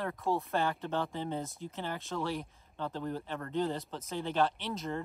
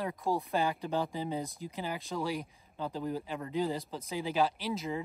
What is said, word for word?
Another cool fact about them is you can actually, not that we would ever do this, but say they got injured